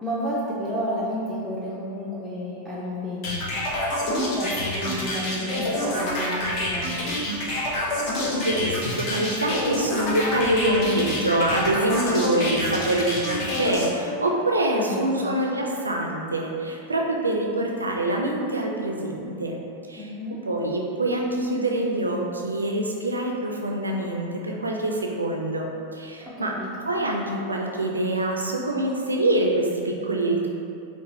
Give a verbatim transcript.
Ma a volte però la mente corre comunque agli impegni. Come fai a rimanere presente in tutto questo? Oppure su un suono rilassante, proprio per riportare la mente al presente. E Mh-mh. poi puoi anche chiudere gli occhi e respirare profondamente per qualche secondo. Ho Ma capito. tu hai anche qualche idea su come inserire questi piccoli riti?